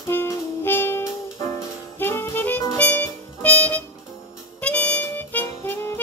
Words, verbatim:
(no speech)